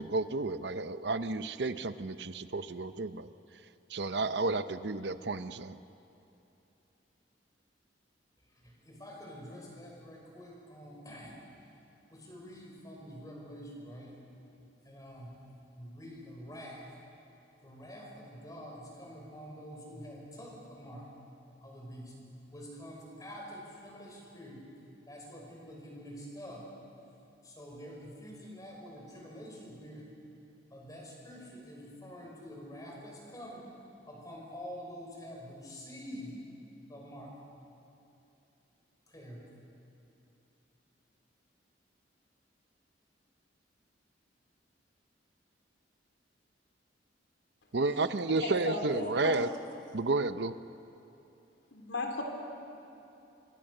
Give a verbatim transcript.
go through it. Like, how do you escape something that you're supposed to go through, brother? So I, I would have to agree with that point he's saying. If I could address that right quick, um, what you're reading from is Revelation, right? And um, we're reading the wrath. The wrath of God is coming upon those who have took the mark of the beast, which comes after the tribulation period. That's what people get mixed up. So they're confusing that with the tribulation period. But that scripture is referring to the wrath that's coming upon all those who have received the mark. Clarity. Well, I can just say it's the wrath, but go ahead, Blue. My